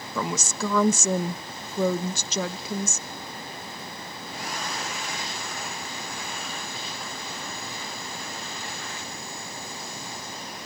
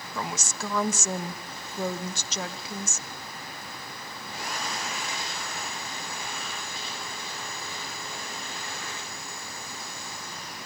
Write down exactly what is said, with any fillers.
from Wisconsin, Rodent Judkins.